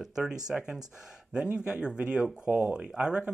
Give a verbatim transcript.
thirty seconds. Then you've got your video quality. I recommend